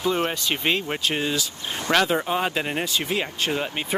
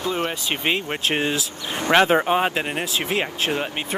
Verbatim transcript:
Blue S U V, which is rather odd that an S U V actually let me through.